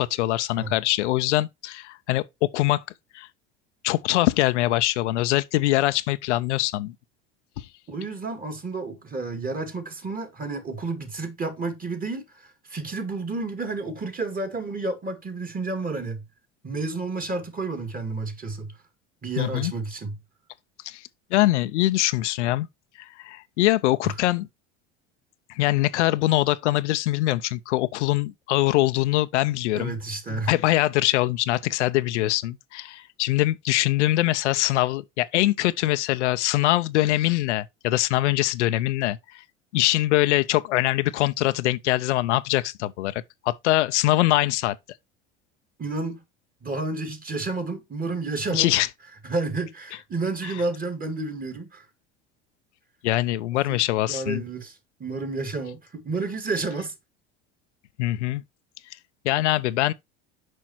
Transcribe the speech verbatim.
atıyorlar sana karşı. O yüzden hani okumak çok tuhaf gelmeye başlıyor bana. Özellikle bir yer açmayı planlıyorsan. O yüzden aslında e, yer açma kısmını hani okulu bitirip yapmak gibi değil, fikri bulduğun gibi hani okurken zaten bunu yapmak gibi bir düşüncem var hani. Mezun olma şartı koymadım kendim açıkçası. Bir Hı yer hı. açmak için. Yani iyi düşünmüşsün ya. İyi abi, okurken yani ne kadar buna odaklanabilirsin bilmiyorum. Çünkü okulun ağır olduğunu ben biliyorum. Evet işte. Bay- Bayağıdır şey olduğum için artık sen de biliyorsun. Şimdi düşündüğümde mesela sınav, ya en kötü mesela sınav döneminle ya da sınav öncesi döneminle işin böyle çok önemli bir kontratı denk geldiği zaman ne yapacaksın tam olarak? Hatta sınavın da aynı saatte. İnan daha önce hiç yaşamadım. Umarım yaşamam. Yani inan çünkü ne yapacağım ben de bilmiyorum. Yani umarım Çok idare yaşamazsın. edilir. Umarım yaşamam. Umarım kimse yaşamaz. Hı hı. Yani abi ben